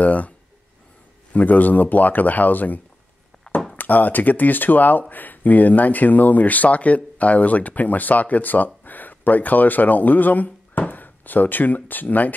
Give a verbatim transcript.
Uh, and it goes in the block of the housing. Uh, to get these two out, you need a nineteen millimeter socket. I always like to paint my sockets a bright color so I don't lose them. So two nineteen